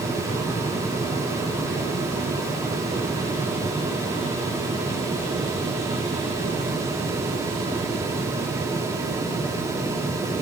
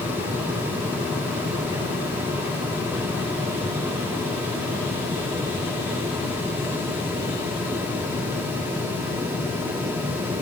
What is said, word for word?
(no speech)